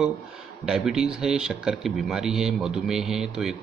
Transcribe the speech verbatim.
diabetes है, शक्कर की बीमारी है, मधुमेह है तो एक